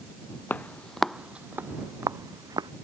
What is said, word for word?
(no speech)